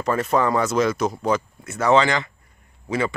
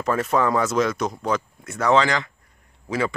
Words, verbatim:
up on the farm as well too. But it's that one yeah, we no